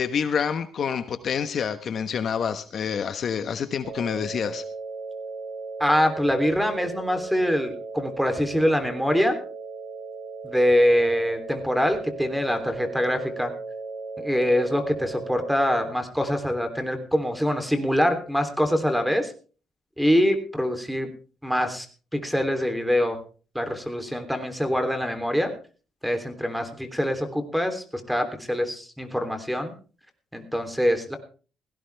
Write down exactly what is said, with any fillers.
V RAM con potencia que mencionabas eh, hace, hace tiempo que me decías. Ah, pues la V RAM es nomás el, como por así decirlo, la memoria de temporal que tiene la tarjeta gráfica. Eh, es lo que te soporta más cosas, a tener como, bueno, simular más cosas a la vez y producir más píxeles de video. La resolución también se guarda en la memoria. Entonces, entre más píxeles ocupas, pues cada píxel es información. Entonces, la,